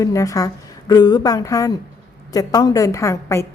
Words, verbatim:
นะคะหรือบางท่านจะต้องเดินทางไป